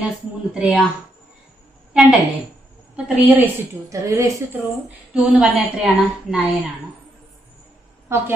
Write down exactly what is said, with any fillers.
Minus മൂന്ന് എത്രയാ രണ്ടല്ലേ. അപ്പൊ three raise to three raise to to എന്ന് പറഞ്ഞാൽ എത്രയാണ് നയൻ ആണ്. ഓക്കെ,